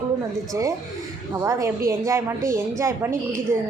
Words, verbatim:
குழுன்னு வந்துச்சு. அங்கே பாருங்கள் எப்படி என்ஜாய் பண்ணிட்டு என்ஜாய் பண்ணி குடிக்குது.